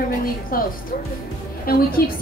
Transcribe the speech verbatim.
Really close, and we keep